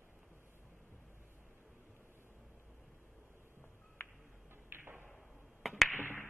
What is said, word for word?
(no speech)